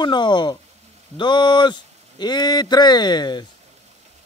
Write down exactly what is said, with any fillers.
Uno, dos y tres.